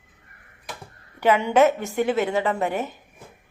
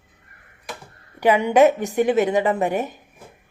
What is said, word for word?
രണ്ട് വിസിൽ വരുന്നിടം വരെ